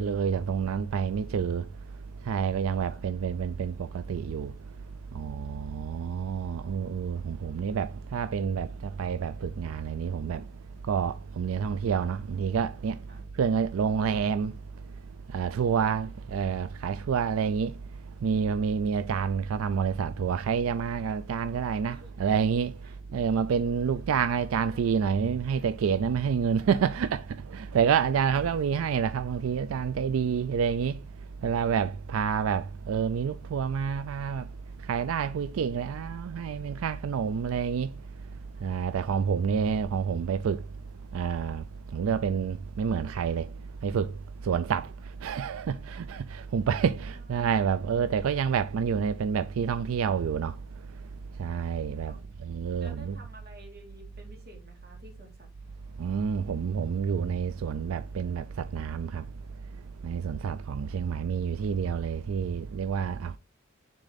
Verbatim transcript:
เลยจากตรงนั้นไปไม่เจอใช่ก็ยังแบบเป็นเป็นเป็นเป็นปกติอยู่อ๋อเออเออของผมนี่แบบถ้าเป็นแบบจะไปแบบฝึกงานอะไรนี้ผมแบบก็ผมเรียนท่องเที่ยวเนาะบางทีก็เนี่ยเพื่อนก็โรงแรมเอ่อทัวร์เอ่อขายทัวร์อะไรอย่างนี้มีมีมีอาจารย์เขาทำบริษัททัวร์ใครจะมากับอาจารย์ก็ได้นะอะไรอย่างนี้เออมาเป็นลูกจ้างอาจารย์ฟรีหน่อยให้แต่เกรดนะไม่ให้เงิน แต่ก็อาจารย์เขาก็มีให้แหละครับบางทีอาจารย์ใจดีอะไรอย่างนี้เวลาแบบพาแบบเออมีลูกทัวร์มาพาแบบขายได้คุยเก่งเลยอ้าวให้เป็นค่าขนมอะไรอย่างนี้อ่าแต่ของผมเนี่ยของผมไปฝึกอ่าผมเลือกเป็นไม่เหมือนใครเลยไปฝึกสวนสัตว์ ผมไปได้แบบเออแต่ก็ยังแบบมันอยู่ในเป็นแบบที่ท่องเที่ยวอยู่เนาะใช่แบบเออแล้วได้ทำอะไรเป็นพิเศษไหมคะที่สวนสัตว์อืมผมผมอยู่ในสวนแบบเป็นแบบสัตว์น้ำครับในสวนสัตว์ของเชียงใหม่มีอยู่ที่เดียวเลยที่เรียกว่าเอา